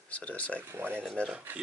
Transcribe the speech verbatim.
So that's like one in the middle?